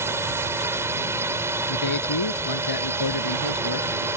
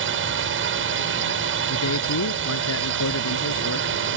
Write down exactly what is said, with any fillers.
The day two, like that recorded intro, works.